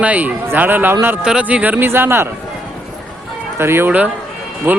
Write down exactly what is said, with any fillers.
नाही, झाडं लावणार तरच ही गरमी जाणार. तर एवढं